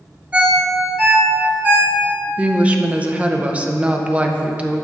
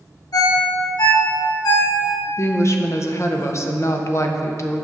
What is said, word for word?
The Englishman has a head of us, and now Blythe would do it.